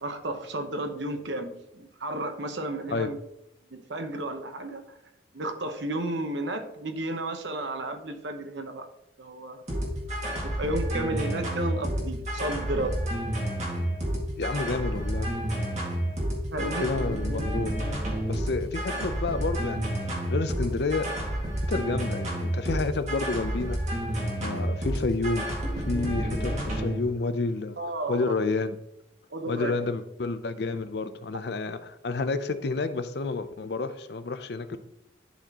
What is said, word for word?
اخطف صد رد يوم كامل، نتحرك مثلا من هنا ايوه من الفجر ولا حاجه، نخطف يوم هناك، نيجي هنا مثلا على قبل الفجر هنا بقى، اللي هو يبقى يوم كامل هناك كده نقضيه صد رد. يا عم جامد والله كده انا مبروك. بس في حته بقى برضه يعني غير اسكندريه حتت جامده يعني. انت في حتت برضه جنبينا في الفيوم، في حتت في الفيوم وادي ال... وادي اه الريان. خد وادي الريان ده الرأي. بيقول لك جامد برضه. انا انا هناك ست هناك، بس انا ما ما بروحش ما بروحش هناك